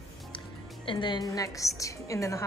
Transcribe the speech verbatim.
And then next, and then the